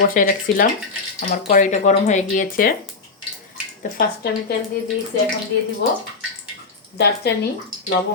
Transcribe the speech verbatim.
বসাই রাখছিলাম, আমার কড়াইটা গরম হয়ে গিয়েছে। তো ফার্স্ট আমি তেল দিয়ে দিয়েছি, এখন দিয়ে দিব দারচিনি, লবঙ্গ,